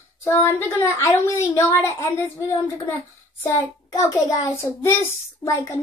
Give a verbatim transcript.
So I'm just gonna, I don't really know how to end this video. I'm just gonna say, okay guys, so this, like,